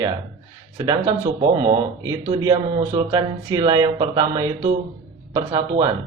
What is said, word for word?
Ya. Sedangkan Supomo itu dia mengusulkan sila yang pertama itu persatuan.